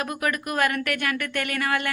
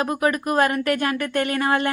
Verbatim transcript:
బాబు కొడుకు వరుణ్ తేజ్ అంటే తెలియని వాళ్ళ